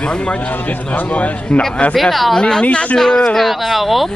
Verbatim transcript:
Hangmatje. Hangmatje. Nou, ik heb even, even niet, niet zeuren.